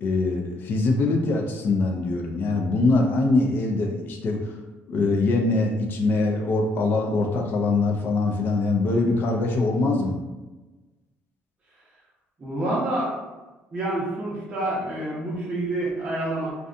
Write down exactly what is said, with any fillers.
e, feasibility açısından diyorum. Yani bunlar aynı evde işte e, yeme, içme, or, alan, ortak alanlar falan filan, yani böyle bir kargaşa olmaz mı? Valla yani sonuçta e, bu şekilde ayarlamak